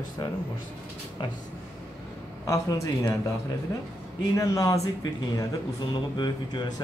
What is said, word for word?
Gösterdim boş. Axırıncı iğnəni daxil edirəm. İğnə nazik bir iğnədir. Uzunluğu böyük bir görürsəz.